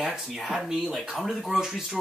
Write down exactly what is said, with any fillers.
And you had me like come to the grocery store